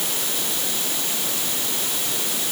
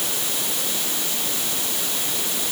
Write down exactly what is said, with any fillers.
(no speech)